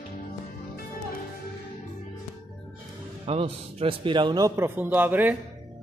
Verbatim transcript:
Vamos, respira uno, profundo, abre.